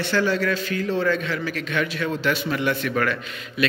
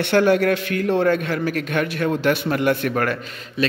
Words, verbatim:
ऐसा लग रहा है, फील हो रहा है घर में कि घर जो है वो दस मरला से बड़ा है, लेकिन